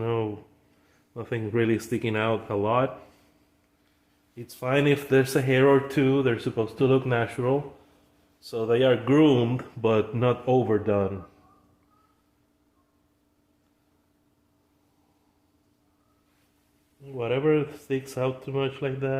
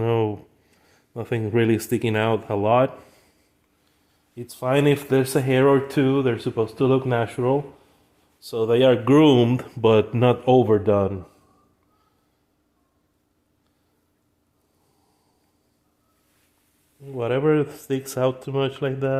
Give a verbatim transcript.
No, nothing really sticking out a lot. It's fine if there's a hair or two. They're supposed to look natural. So they are groomed, but not overdone. Whatever sticks out too much like that,